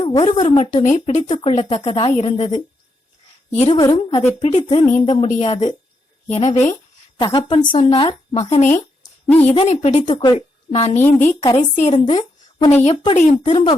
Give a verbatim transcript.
ஒருவர் மட்டுமே பிடித்துக் கொள்ளத்தக்கதாய் இருந்தது. இருவரும் அதை பிடித்து நீந்த முடியாது. எனவே தகப்பன் சொன்னார், மகனே, நீ இதனை பிடித்துக்கொள், நான் நீந்தி கரை சேர்ந்து உன்னை எப்படியும் திரும்ப